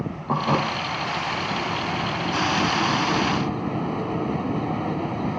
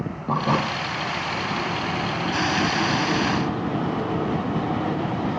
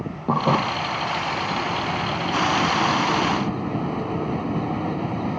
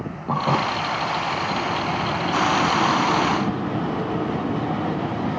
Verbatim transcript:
(no speech)